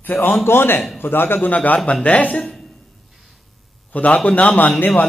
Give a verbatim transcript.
फिरौन कौन है? खुदा का गुनाहगार बंदा है, सिर्फ खुदा को ना मानने वाला